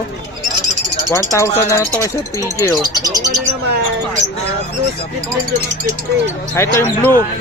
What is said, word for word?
one thousand na to kasi P J oh. Yung ano naman, uh, blue split din yung split tail. Ito yung blue.